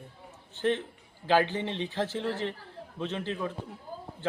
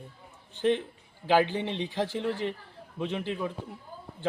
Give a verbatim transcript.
সে গাইডলাইনে লেখা ছিল যে ভোজনটি